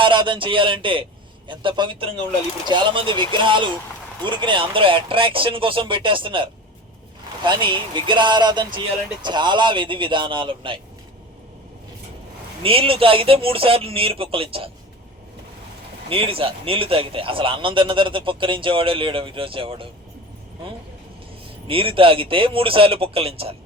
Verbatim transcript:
ఆరాధన చేయాలంటే ఎంత పవిత్రంగా ఉండాలి. ఇప్పుడు చాలా మంది విగ్రహాలు ఊరికినే అందరూ అట్రాక్షన్ కోసం పెట్టేస్తున్నారు. కానీ విగ్రహారాధన చేయాలంటే చాలా విధి విధానాలు ఉన్నాయి. నీళ్లు తాగితే మూడు సార్లు నీరు పుక్కలించాలి. నీళ్ళు సార్ నీళ్లు తాగితే అసలు అన్నం తిన్న తర్వాత పుక్కలించేవాడే లేడు ఈరోజు ఎవడు. నీరు తాగితే మూడు సార్లు పుక్కలించాలి.